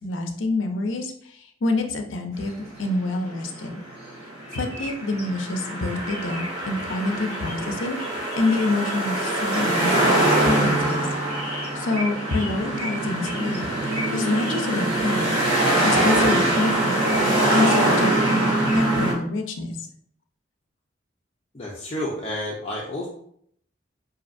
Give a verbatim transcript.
lasting memories when it's attentive and well rested. Fatigue diminishes both the depth and cognitive processing and the emotional strength it possesses. So, prioritizing sleep is not just about health, it's also about comfort, uncertainty, memory, and richness. That's true, and I also